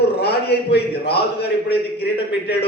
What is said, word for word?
రాణి అయిపోయింది. రాజుగారు ఎప్పుడైతే కిరీటం పెట్టాడో